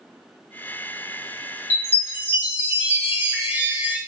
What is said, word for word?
(no speech)